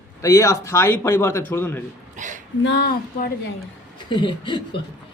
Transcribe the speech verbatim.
तो ये अस्थाई परिवर्तन छोड़ दो ना ना पड़ जाएगा